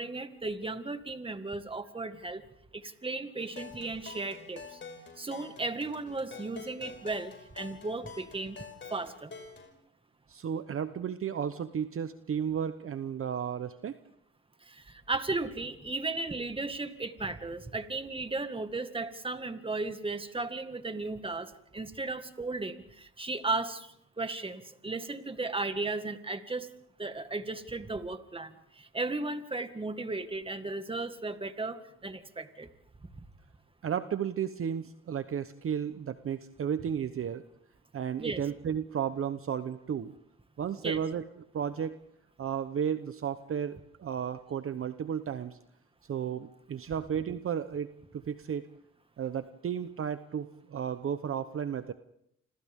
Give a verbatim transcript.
During it, the younger team members offered help, explained patiently, and shared tips. Soon, everyone was using it well, and work became faster. So adaptability also teaches teamwork and uh, respect. Absolutely, even in leadership, it matters. A team leader noticed that some employees were struggling with a new task. Instead of scolding, she asked questions, listened to their ideas, and adjust the, adjusted the work plan. Everyone felt motivated, and the results were better than expected. Adaptability seems like a skill that makes everything easier, and it Yes, helps in problem solving too. Once there was yes. a project uh, where the software uh, coded multiple times, so instead of waiting for it to fix it, uh, the team tried to uh, go for offline method.